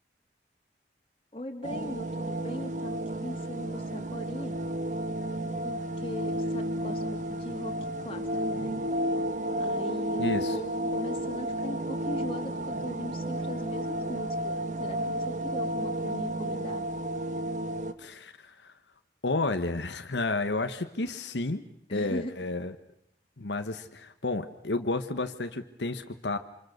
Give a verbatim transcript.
Oi, Brendo, tudo bem? Eu tava aqui pensando em você agorinha, porque você sabe que eu gosto muito de rock clássico, né? Aí eu Isso. tô começando a ficar um pouco enjoada porque eu tô ouvindo sempre as mesmas músicas. Será que você teria alguma pra me recomendar? Olha, ah, eu acho que sim. É, é, mas, assim, bom, eu gosto bastante, eu tenho escutado.